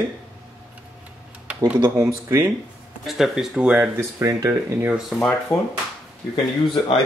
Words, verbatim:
Go to the home screen. Next step is to add this printer in your smartphone. You can use the